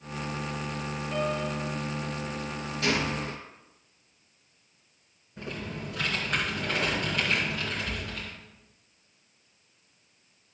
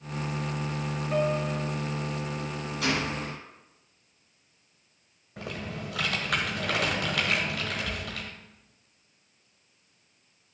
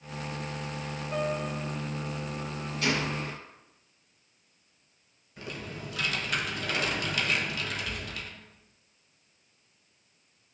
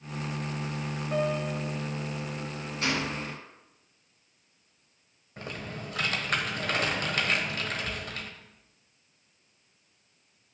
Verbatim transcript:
(no speech)